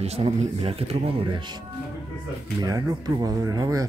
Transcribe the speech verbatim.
Ahí están, mirad qué probadores. Mirad los probadores. Ahora voy a